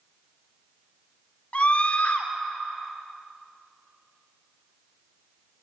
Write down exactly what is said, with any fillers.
(no speech)